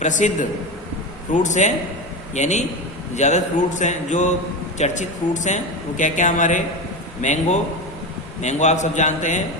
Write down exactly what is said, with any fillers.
प्रसिद्ध फ्रूट्स हैं, यानी ज़्यादा फ्रूट्स हैं जो चर्चित फ्रूट्स हैं वो क्या क्या हमारे मैंगो मैंगो आप सब जानते हैं,